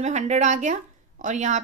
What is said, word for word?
में हंड्रेड आ गया और यहाँ